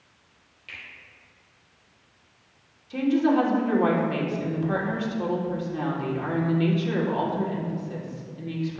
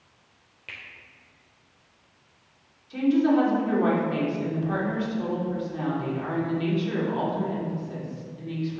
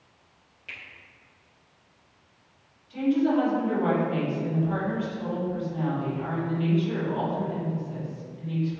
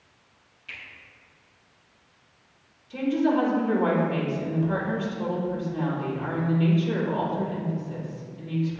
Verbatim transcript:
Changes a husband or wife makes in the partner's total personality are in the nature of altered emphasis in the expression